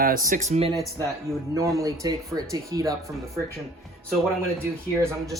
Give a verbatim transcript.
uh, six minutes that you would normally take for it to heat up from the friction. So what I'm going to do here is I'm just